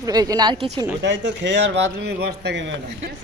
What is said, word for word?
প্রয়োজন, আর কিছু না। ওটাই তো খেয়ে আর বাথরুমে বসে থাকে ম্যাডাম।